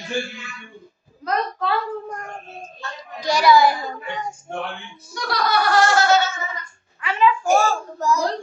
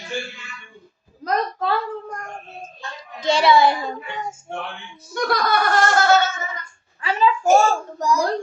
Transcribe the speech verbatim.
Get out of here. I'm not full.